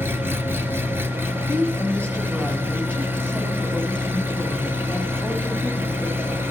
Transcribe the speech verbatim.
He and Mister Bright entered the centre waiting room and ordered the